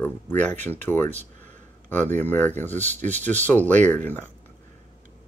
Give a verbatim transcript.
reaction towards uh, the Americans. It's it's just so layered, and